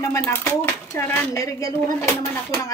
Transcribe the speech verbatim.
naman ako. Charan, niregaluhan lang naman ako ng